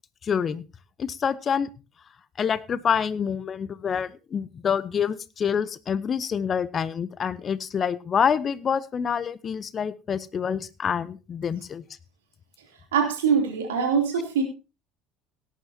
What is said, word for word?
cheering. It's such an electrifying moment where the gives chills every single time, and it's like why Big Boss finale feels like festivals and themselves. Absolutely. I also feel